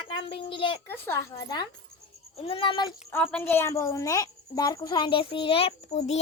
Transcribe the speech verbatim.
ക്ലംബിംഗിലേക്ക് സ്വാഗതം. ഇന്ന് നമ്മൾ ഓപ്പൺ ചെയ്യാൻ പോകുന്ന ഡാർക്ക് ഫാന്റസിയിലെ പുതിയ